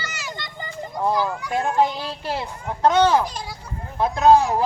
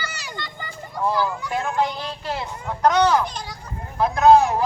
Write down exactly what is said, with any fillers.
Oh, pero kay Ikis. Otro. Otro.